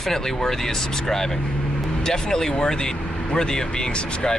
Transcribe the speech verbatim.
Definitely worthy of subscribing. Definitely worthy, worthy of being subscribed.